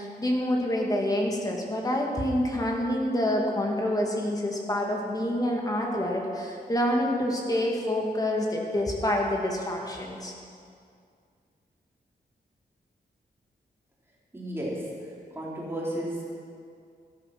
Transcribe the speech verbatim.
demotivate the youngsters. But I think handling the controversies is part of being an athlete, learning to stay focused despite the distractions. Yes, controversies